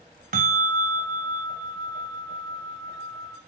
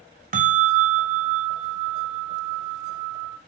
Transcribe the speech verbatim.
(no speech)